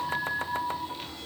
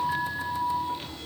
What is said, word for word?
(no speech)